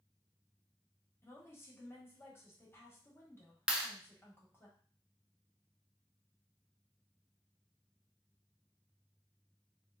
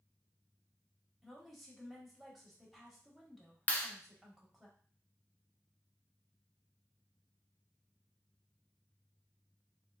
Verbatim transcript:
I could only see the men's legs as they passed the window, answered Uncle Clem.